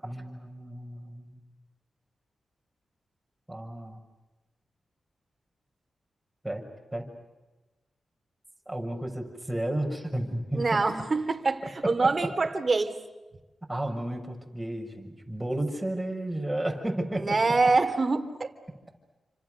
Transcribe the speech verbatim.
음. Ah, vai, vai. Alguma coisa de Cielo? Não. O nome é em português. Ah, o nome é em português, gente. Bolo de cereja. Não.